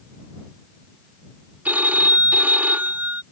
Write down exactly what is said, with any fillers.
(no speech)